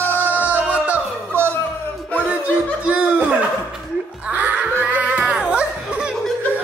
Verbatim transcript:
Oh, what the fuck? What did you do?